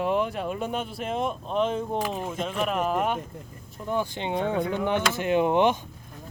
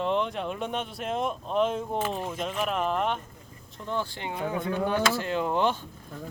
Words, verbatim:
자, 얼른 놔주세요. 아이고, 잘 가라. 초등학생은 얼른 놔주세요.